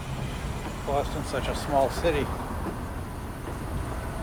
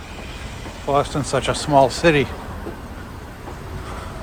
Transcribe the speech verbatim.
Boston's such a small city.